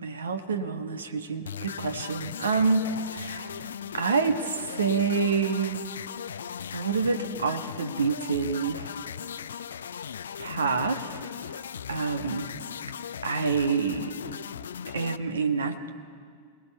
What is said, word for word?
My health and wellness routine. Good question. Um, I'd say a little bit off the beaten path. Um, I am a nat-